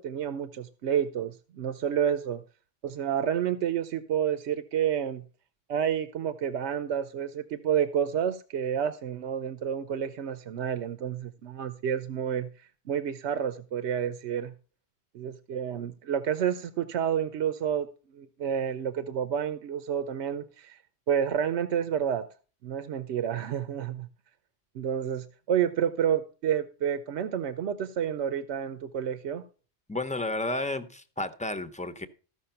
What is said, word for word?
tenía muchos pleitos, no solo eso. O sea, realmente yo sí puedo decir que hay como que bandas o ese tipo de cosas que hacen, ¿no? Dentro de un colegio nacional. Entonces, no, sí es muy, muy bizarro, se podría decir. Y es que mm, lo que has escuchado incluso, eh, lo que tu papá incluso también, pues realmente es verdad, no es mentira. Entonces, oye, pero, pero, eh, eh, coméntame, ¿cómo te está yendo ahorita en tu colegio? Bueno, la verdad es fatal porque